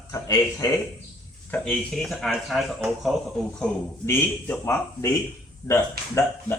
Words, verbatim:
khá e thế khá e thế khá ai khai khá ô khô khá ô khô đi được móc đi đợt đợt đợt